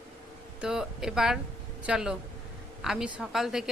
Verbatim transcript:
তো এবার চলো, আমি সকাল থেকে